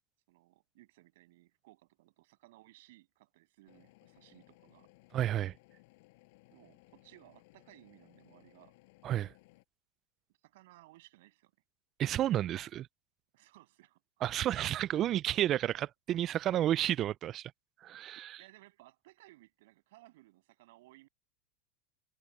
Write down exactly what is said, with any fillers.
そのゆうきさんみたいに福岡とかだと魚美味しかったりするのよ、刺身とかが。はいはい。でもこっちはあったかい海なんで周りがはい。魚美味しくないっすよね。え、そうなんです？そうっすよ。あ、そうです。なんか海綺麗だから勝手に魚美味しいと思ってました。いやでもやっぱあったかい海ってなんかカラフルな魚多い